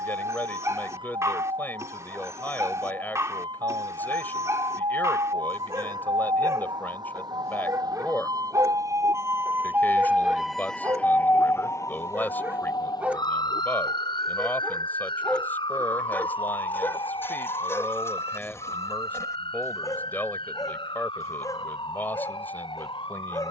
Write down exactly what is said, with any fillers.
getting ready to make good their claim to the Ohio by actual colonization, the Iroquois began to let in the French at the back door. Occasionally butts upon the river, though less frequently down above, and often such a spur has lying at its feet a row of half-immersed boulders delicately carpeted with mosses and with clinging